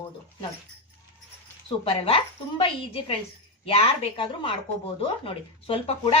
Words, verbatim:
ನೋಡಿ ಸೂಪರ್ ಅಲ್ವಾ? ತುಂಬಾ ಈಜಿ ಫ್ರೆಂಡ್ಸ್, ಯಾರು ಬೇಕಾದ್ರೂ ಮಾಡ್ಕೋಬಹುದು. ನೋಡಿ ಸ್ವಲ್ಪ ಕೂಡ